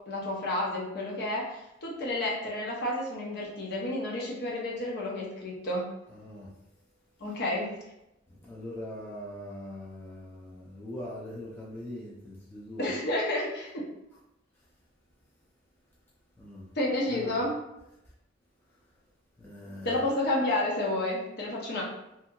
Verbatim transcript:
la tua frase o quello che è, tutte le lettere nella frase sono invertite, quindi non riesci più a rileggere quello che hai scritto. Ah, Ok? allora uguale, non cambia niente, tutte e due. Mm. Sei deciso? Te lo Eh, posso cambiare se vuoi, te ne faccio una.